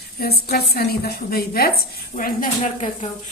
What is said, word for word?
سقرصاني ذا حبيبات. وعندنا هنا الكاكاو.